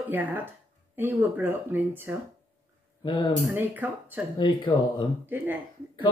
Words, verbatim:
Yard, he were broken into. Um, and he caught them. He caught them. Didn't he?